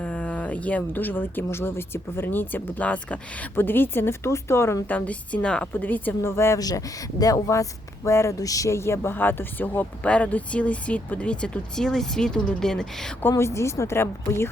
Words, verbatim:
є дуже великі можливості. Поверніться, будь ласка, подивіться не в ту сторону, там де стіна, а подивіться в нове вже, де у вас попереду ще є багато всього. Попереду цілий світ, подивіться, тут цілий світ у людини. Комусь дійсно треба поїхати